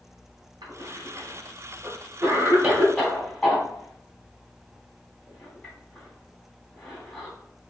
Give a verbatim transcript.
(no speech)